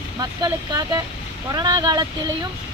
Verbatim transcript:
மக்களுக்காக கொரோனா காலத்திலையும்